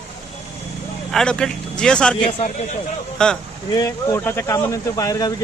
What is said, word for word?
Advocate G S R के. हे कोर्टाच्या कामाने बाहेरगावी